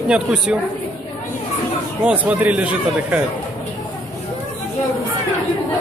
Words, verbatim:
Не откусил. Вон, смотри, лежит, отдыхает.